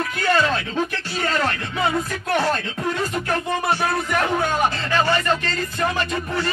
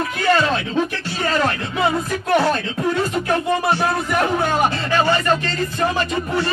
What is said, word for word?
O que é herói? O que que é herói? Mano, se corrói. Por isso que eu vou mandando Zé Ruela. É nós, é o que eles chamam de polícia.